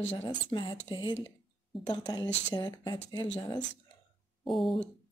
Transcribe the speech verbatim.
الجرس مع تفعيل الضغط على الاشتراك مع تفعيل الجرس و